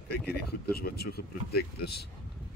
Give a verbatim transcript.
Kyk hierdie goeders wat so geprotect is.